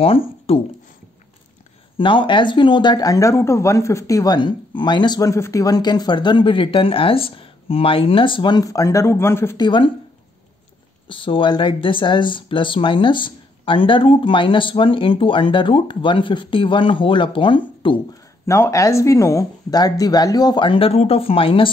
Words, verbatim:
upon two. Now as we know that under root of one fifty-one minus one fifty-one can further be written as minus one under root one fifty-one. So I'll write this as plus minus under root minus one into under root one fifty-one whole upon two. Now as we know that the value of under root of minus